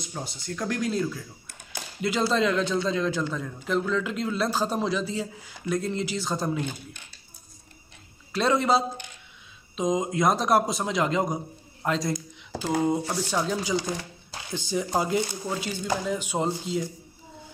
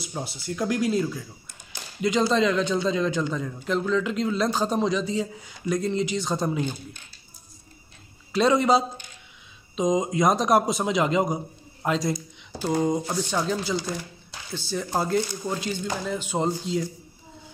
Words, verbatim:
Process, ये कभी भी नहीं रुकेगा, ये चलता जाएगा चलता जाएगा चलता जाएगा। कैलकुलेटर की लेंथ ख़त्म हो जाती है लेकिन ये चीज़ ख़त्म नहीं होगी। क्लियर होगी बात? तो यहाँ तक आपको समझ आ गया होगा आई थिंक। तो अब इससे आगे हम चलते हैं। इससे आगे एक और चीज़ भी मैंने सॉल्व की है,